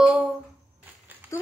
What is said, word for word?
तो